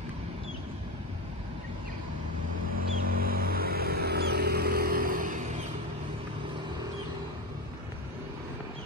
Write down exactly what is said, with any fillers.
(no speech)